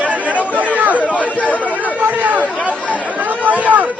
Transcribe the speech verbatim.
எடப்பாடியா